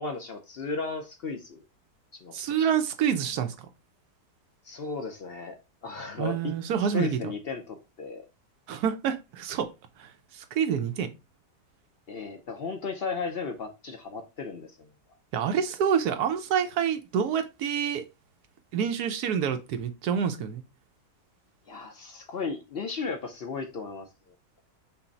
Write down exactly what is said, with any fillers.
私はツーランスクイズします。ツーランスクイズしたんですか？そうですね。あの、えー、それ初めて聞いた。にてん取って。そう。スクイズでにてん。えー、本当に采配全部バッチリハマってるんですよ。いや、あれすごいですよ。あの采配どうやって練習してるんだろうってめっちゃ思うんですけどね。いや、すごい、練習量やっぱすごいと思います。